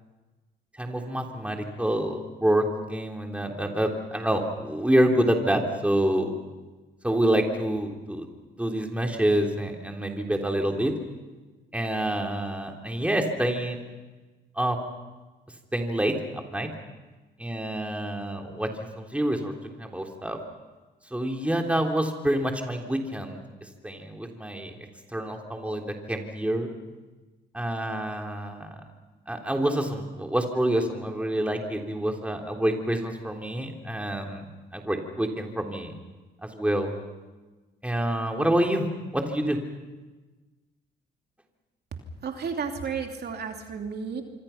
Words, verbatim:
type of mathematical board game, and that, that, that I don't know, we are good at that. So so we like to to do these meshes, and, and maybe bet a little bit. Uh, and yes, staying up, staying late at night, and watching some series or talking about stuff. So yeah, that was pretty much my weekend, staying with my external family that came here. Uh, uh, and was awesome. Was pretty awesome. I really like it. It was a, a great Christmas for me and a great weekend for me as well. Uh, what about you? What did you do? Okay, that's great. So as for me,